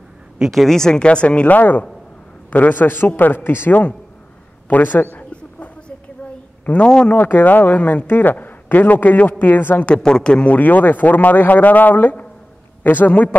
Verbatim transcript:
y que dicen que hace milagros, pero eso es superstición. Por eso es, ¿y su cuerpo se quedó ahí? No, no ha quedado, es mentira. ¿Qué es lo que ellos piensan? Que porque murió de forma desagradable, eso es muy